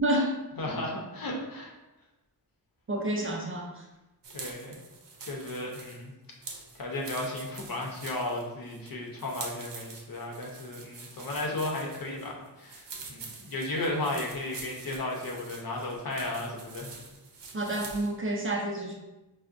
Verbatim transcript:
我可以想象。对，确实，嗯，条件比较辛苦吧，需要自己去创造一些美食啊。但是，嗯，总的来说还可以吧。嗯，有机会的话也可以给你介绍一些我的拿手菜啊什么的。好的，我们可以下次继续。